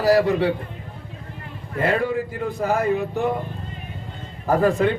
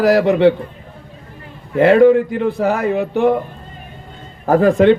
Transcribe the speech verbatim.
ಆದಾಯ ಬರಬೇಕು. ಎರಡೂ ರೀತಿಯಲ್ಲೂ ಸಹ ಇವತ್ತು ಅದನ್ನು ಸರಿ